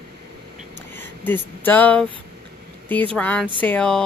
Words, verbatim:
This Dove, these were on sale.